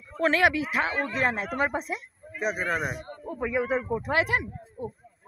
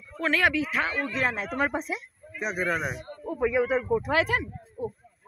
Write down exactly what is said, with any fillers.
वो नहीं अभी था, वो गिराना है। तुम्हारे पास है क्या? गिराना है वो भैया उधर गोठवाए थे ना, वो